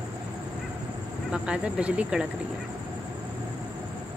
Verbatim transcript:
बाकायदा बिजली कड़क रही है।